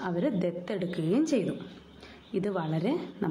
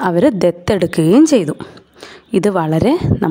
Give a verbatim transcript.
അവർ ദത്തെടുക്കുകയും ചെയ്തു. ഇത് വളരെ